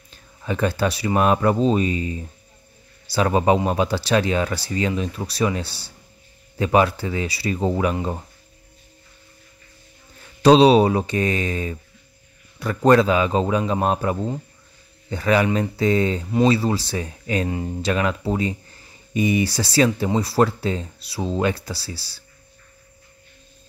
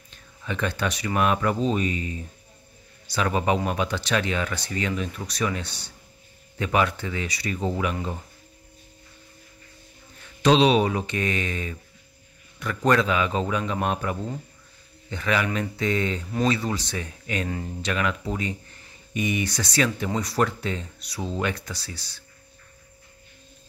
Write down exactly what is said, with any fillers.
Acá está Sri Mahaprabhu y Sarvabhauma Bhattacharya recibiendo instrucciones de parte de Sri Gauranga. Todo lo que recuerda a Gauranga Mahaprabhu es realmente muy dulce en Jagannath Puri y se siente muy fuerte su éxtasis.